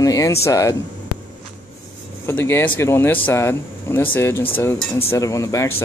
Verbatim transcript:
on the inside. Put the gasket on this side, on this edge instead of instead of on the back side.